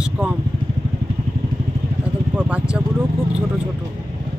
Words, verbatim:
কম, তাদের বাচ্চাগুলোও খুব ছোট ছোট।